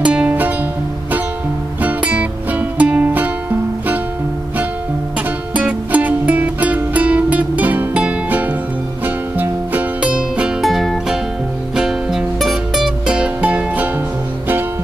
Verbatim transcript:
(no speech)